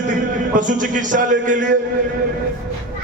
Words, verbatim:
पशु चिकित्सालय के लिए